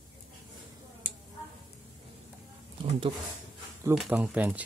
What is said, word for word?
Untuk lubang pensil